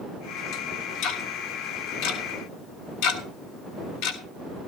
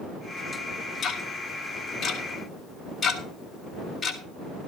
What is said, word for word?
(no speech)